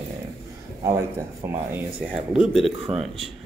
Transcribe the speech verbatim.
And I like to, for my ends, to have a little bit of crunch.